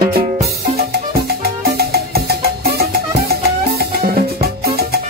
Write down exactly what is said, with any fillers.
(no speech)